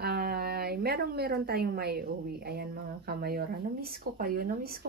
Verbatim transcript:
ay merong meron tayong may uwi. Ayan mga kamayor, na-miss ko kayo, na-miss ko